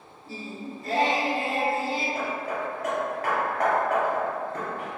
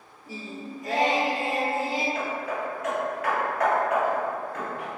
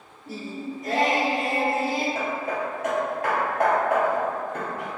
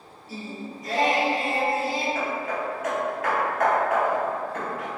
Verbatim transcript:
E, F, G